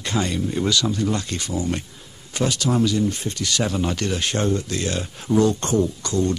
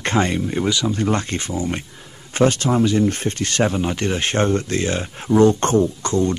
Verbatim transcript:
came, it was something lucky for me. First time was in fifty-seven. I did a show at the uh, Royal Court called